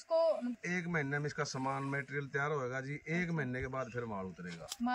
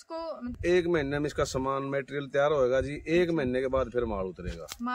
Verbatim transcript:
को एक महीने में इसका सामान मटेरियल तैयार होएगा जी। एक महीने के बाद फिर माल उतरेगा।